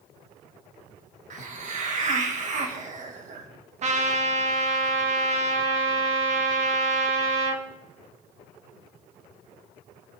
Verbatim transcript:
(no speech)